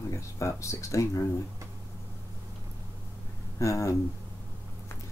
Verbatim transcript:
I guess about sixteen really. Um,